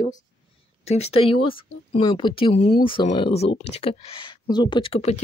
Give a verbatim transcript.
Ты встаешь, моя потягуса, моя зубочка, зубочка потягуса.